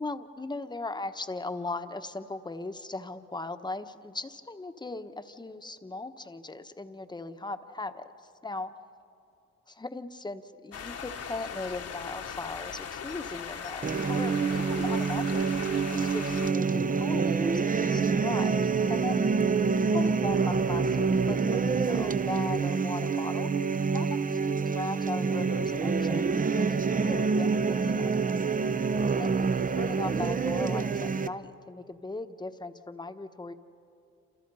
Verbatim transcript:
Well, you know, there are actually a lot of simple ways to help wildlife just by making a few small changes in your daily hob- habits. Now, for instance, you could plant native wildflowers or trees in your yard, or even automatically switch to native pollinators as soon as you arrive. And then cutting back on plastic, like bringing your own bag or water bottle, that helps keep trash out of rivers and just just really benefits animals. And then turning off outdoor lights at night can make a big difference for migratory